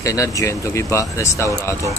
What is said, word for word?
che in argento vi va restaurato.